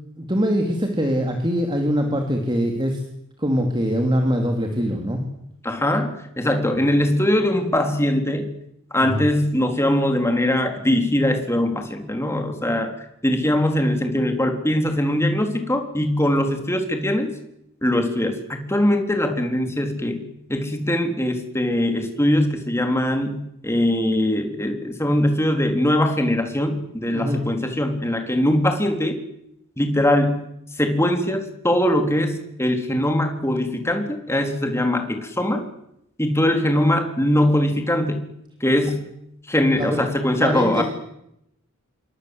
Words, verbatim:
Tú me dijiste que aquí hay una parte que es como que un arma de doble filo, ¿no? Ajá, exacto. En el estudio de un paciente, antes nos íbamos de manera dirigida a estudiar un paciente, ¿no? O sea, dirigíamos en el sentido en el cual piensas en un diagnóstico y con los estudios que tienes, lo estudias. Actualmente la tendencia es que existen este, estudios que se llaman, eh, son estudios de nueva generación de la secuenciación, en la que en un paciente, literal, secuencias todo lo que es el genoma codificante, a eso se llama exoma, y todo el genoma no codificante, que es, o sea, secuenciar todo.